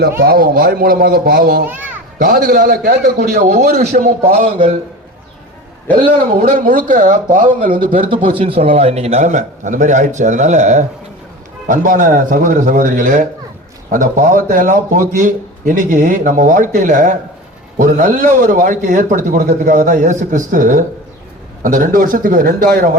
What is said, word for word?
பாவம், வாய் மூலமாக பாவம், காதுகளால கேட்கக்கூடிய ஒவ்வொரு விஷயமும் பாவங்கள் எல்லாம் நம்ம உடல் முழுக்க பாவங்கள் வந்து பெருத்து போச்சுன்னு சொல்லலாம். இன்னைக்கு நிலைமை அந்த மாதிரி ஆயிடுச்சு. அதனால அன்பான சகோதர சகோதரிகளே, அந்த பாவத்தை எல்லாம் போக்கி இன்னைக்கு நம்ம வாழ்க்கையில ஒரு நல்ல ஒரு வாழ்க்கையை ஏற்படுத்தி கொடுக்கறதுக்காக தான் இயேசு கிறிஸ்து அந்த ரெண்டு வருஷத்துக்கு ரெண்டாயிரம்